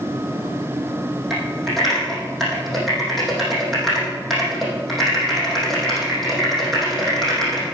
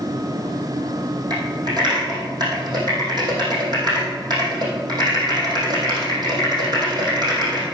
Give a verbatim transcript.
(no speech)